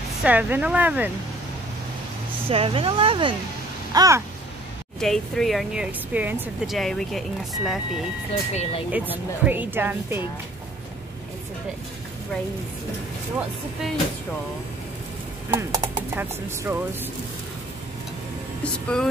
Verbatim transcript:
seven eleven. seven eleven. Ah! Day three, our new experience of the day, we're getting a Slurpee. Slurpee, like it's pretty damn big. It's a bit crazy. So what's the spoon straw? Mm, let's have some straws. Spoon.